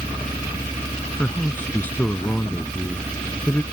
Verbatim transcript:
Perhaps you still a rendezvous, but it